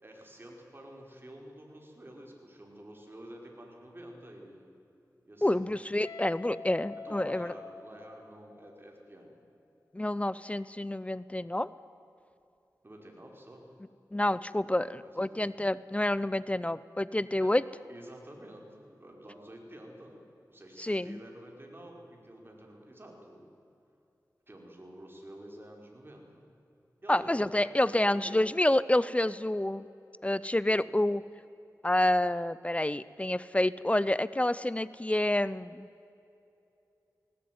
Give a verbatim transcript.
é recente para um filme do Bruce Willis, que os filmes do Bruce Willis é tipo anos noventa e, e O o assim. Bruce Willis, é, o Bru- é, Então o é Die verdade. Hard, o Die Hard não, é, é de que ano? mil novecentos e noventa e nove? noventa e nove só? Não, desculpa, Não, essa é mais oitenta, antiga. não era noventa e nove, oitenta e oito? Exatamente, dos anos oitenta. O Sexto Sim. Sentido é noventa e nove, o Quinto Elemento é noventa. Exato, filmes do Bruce Willis é anos noventa. E Ah, mas ele aliás, tem, ele tem anos dois mil, ele fez o, ah, deixa eu ver, o, ah, peraí, tenha feito, olha, aquela cena que é,